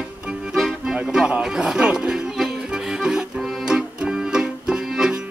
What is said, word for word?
Aika paha alkaa.